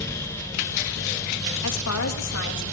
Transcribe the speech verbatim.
As far as the science